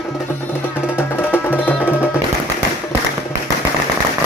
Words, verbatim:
(no speech)